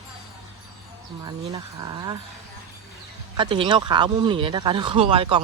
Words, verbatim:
ประมาณนี้นะคะก็จะเห็นขาวๆมุมหนีเลยนะคะทุกคนไว้กล่อง